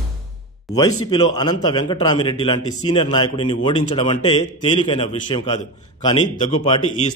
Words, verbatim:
వైసీపీలో అనంత వెంకట్రామిరెడ్డి లాంటి సీనియర్ నాయకుడిని ఓడించడం అంటే తేలికైన విషయం కాదు. కానీ దగ్గుపాటి ఈ